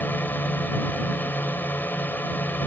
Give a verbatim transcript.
(no speech)